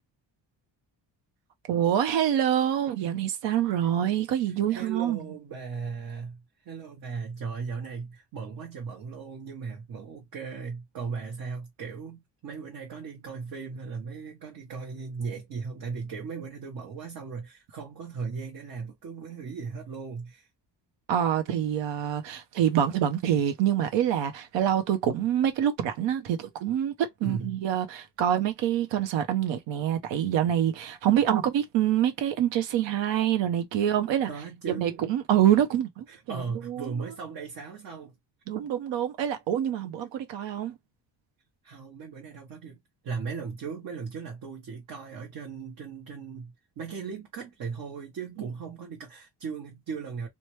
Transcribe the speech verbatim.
Ủa hello, dạo này sao rồi? Có gì vui Hello không? bà, hello bà, trời ơi, dạo này bận quá trời bận luôn nhưng mà vẫn ok. Còn bà sao? Kiểu mấy bữa nay có đi coi phim hay là mấy có đi coi nhạc gì không? Tại vì kiểu mấy bữa nay tôi bận quá xong rồi không có thời gian để làm bất cứ cái thứ gì hết luôn. Ờ thì ờ, thì bận thì bận thiệt, nhưng mà ý là lâu lâu tôi cũng mấy cái lúc rảnh á thì tôi cũng thích Ừ. đi ờ, coi mấy cái concert âm nhạc nè. Tại dạo này không biết ông có biết mấy cái anh trai Say Hi rồi này kia không? Ý là Có dạo này chứ. cũng ừ nó cũng nổi quá trời Ờ, vừa mới luôn. xong đây sáo xong. Đúng đúng đúng. Ý là ủa nhưng mà hôm bữa ông có đi coi không? Không, mấy bữa nay đâu có được. Là mấy lần trước, mấy lần trước là tôi chỉ coi ở trên trên trên mấy cái clip cut lại thôi chứ cũng không có đi coi. Chưa chưa lần nào